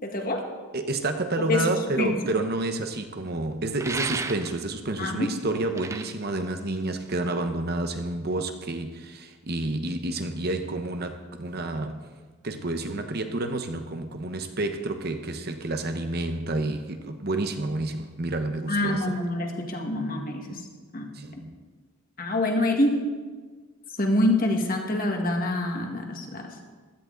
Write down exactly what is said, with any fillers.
¿De terror? Eh, Está De catalogada, pero, suspenso. pero no es así como... Es de, es de suspenso, es de suspenso. Es una Ah, historia buenísima de unas niñas que quedan abandonadas en un bosque y, y, y se- y hay como una, una... ¿Qué se puede decir? Una criatura, no, sino como, como un espectro que, que es el que las alimenta y... Buenísima, buenísima. Mírala, me gustó ah, no, no, bastante. no la he escuchado, no, no me dices. Ah, Sí. bueno. Ah, bueno, Eri, fue muy interesante, la verdad, la- las, las,